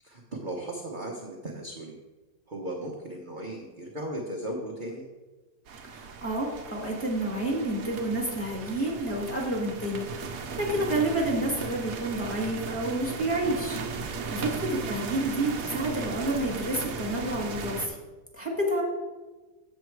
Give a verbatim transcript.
طب لو حصل عزل تناسلي، هو ممكن النوعين يرجعوا يتزاوجوا تاني؟ اه، اوقات النوعين بينتجوا نسل هجين لو اتقابلوا من تاني، لكن غالبا النسل ده بيكون ضعيف او مش بيعيش. فكرة التهجين دي بتساعد العلماء يدرسوا التنوع الوراثي. تحب تعرف